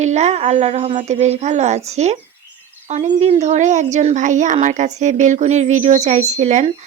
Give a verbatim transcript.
আল্লাহর রহমতে বেশ ভালো আছি। অনেক দিন ধরে একজন ভাইয়া আমার কাছে বেলকনির ভিডিও চাইছিলেন।